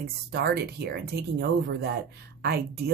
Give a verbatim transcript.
started here and taking over that ideal